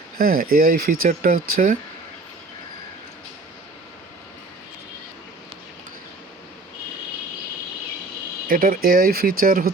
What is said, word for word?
হ্যাঁ, এআই ফিচারটা হচ্ছে এটার এআই ফিচার